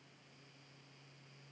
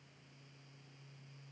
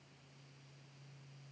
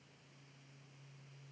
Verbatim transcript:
(no speech)